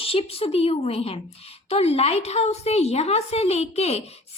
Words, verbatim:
Ships दिए हुए हैं। तो लाइट हाउस से यहाँ से लेके